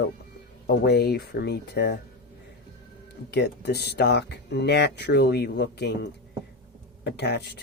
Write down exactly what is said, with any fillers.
a way for me to get the stock naturally looking attached